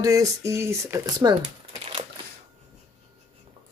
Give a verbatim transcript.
This is uh, smell.